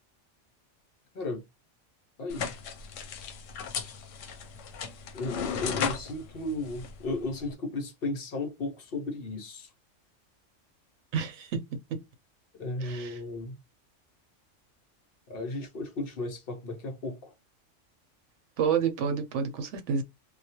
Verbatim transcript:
Cara, aí. Eu, eu, eu sinto, eu, eu sinto que eu preciso pensar um pouco sobre isso. É, a gente pode continuar esse papo daqui a pouco. Pode, pode, pode, com certeza.